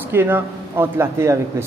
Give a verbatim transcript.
ce qui est là entre la terre avec les